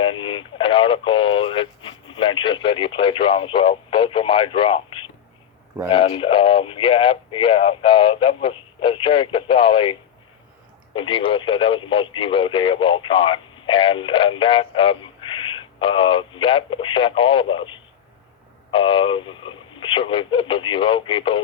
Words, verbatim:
and an article that mentions that he played drums. Well, those were my drums. Right. And um, yeah, yeah, uh, that was, as Jerry Casale from Devo said, that was the most Devo day of all time, and and that um, uh, that sent all of us, uh, certainly the Devo people,